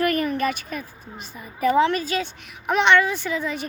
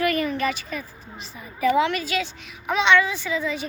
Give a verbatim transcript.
Troya'nın gerçek hayatımızda devam edeceğiz. Ama arada sırada